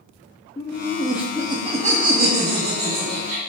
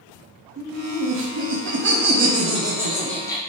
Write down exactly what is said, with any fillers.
(no speech)